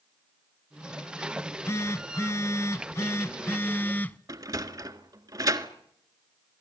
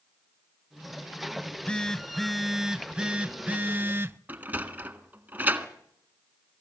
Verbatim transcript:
(no speech)